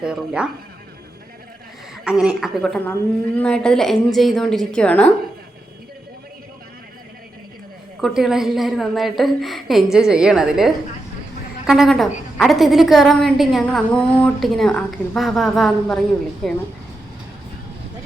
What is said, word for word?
കയറില്ല. അങ്ങനെ അപ്പിക്കുട്ടൻ നന്നായിട്ട് അതിൽ എൻജോയ് ചെയ്തുകൊണ്ടിരിക്കുകയാണ്. കുട്ടികളെല്ലാവരും നന്നായിട്ട് എൻജോയ് ചെയ്യണം അതിൽ. കണ്ടോ കണ്ടോ അടുത്ത ഇതിൽ കയറാൻ വേണ്ടി ഞങ്ങൾ അങ്ങോട്ടിങ്ങനെ ആക്കി വാ വാ വാ എന്നും പറഞ്ഞ് വിളിക്കുകയാണ്.